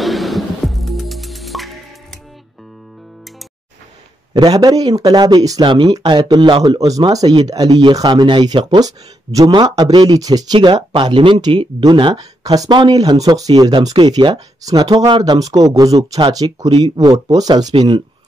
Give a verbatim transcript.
रहबर इनकलाब इस्लामी आयतुल्लाहुल उज़्मा सय्यद अली खामेनाई फिक़पुस जुमा अब्रेली छेस्चिगा पार्लिमेंटी दुना खस्पानिल हंसोक सिर दमस्को इफिया स्ंगाथोगार दमस्को गोजुक छाचिक खुरी वोट पो सल्सबिन